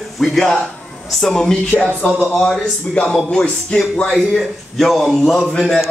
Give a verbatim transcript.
We got some of me Cap's other artists. We got my boy Skip right here. Yo, I'm loving that.